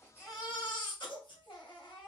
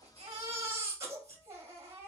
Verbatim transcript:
(no speech)